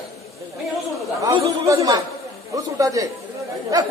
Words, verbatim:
Ni lu sudah, lu sudah, lu sudah je.